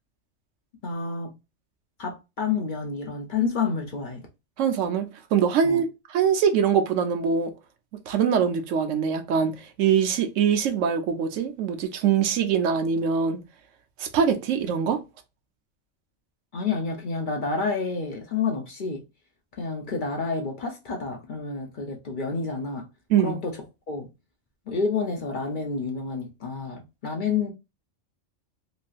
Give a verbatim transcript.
나 밥빵면 이런 탄수화물 좋아해. 탄수화물? 그럼 너 어. 한, 한식 이런 것보다는 뭐, 뭐 다른 나라 음식 좋아하겠네. 약간 일식, 일식 말고 뭐지? 뭐지? 중식이나 아니면 스파게티? 이런 거? 아니, 아니야. 그냥 나 나라에 상관없이 그냥 그 나라의 뭐 파스타다. 그러면 그게 또 면이잖아. 그럼 응. 또 좋고. 뭐 일본에서 라멘 유명하니까 라멘